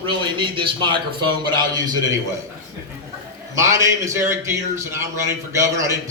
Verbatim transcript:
Really need this microphone, but I'll use it anyway. My name is Eric Dieters, and I'm running for governor. I didn't